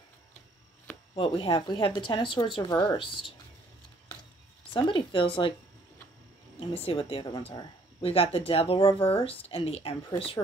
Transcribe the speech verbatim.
what we have. We have the Ten of Swords reversed. Somebody feels like, let me see what the other ones are. We got the Devil reversed and the Empress reversed.